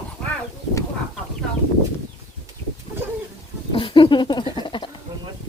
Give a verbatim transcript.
มาเขาเขาเขา